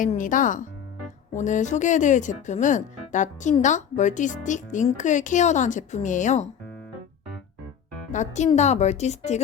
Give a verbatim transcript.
입니다. 오늘 소개해드릴 제품은 나틴다 멀티스틱 링클 케어단 제품이에요. 나틴다 멀티스틱은